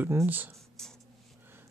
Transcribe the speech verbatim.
newtons.